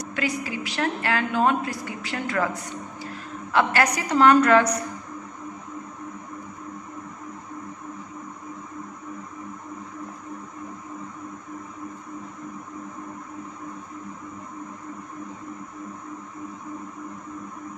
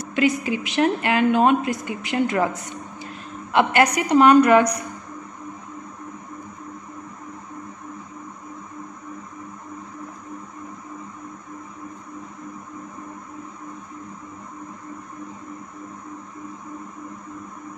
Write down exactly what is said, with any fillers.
Prescription and non prescription drugs. अब ऐसे तमाम ड्रग्स